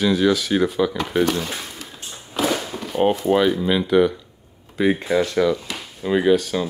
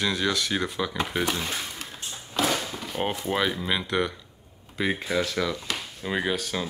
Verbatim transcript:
You'll see the fucking pigeon. Off-white Menta, big cash out. And we got some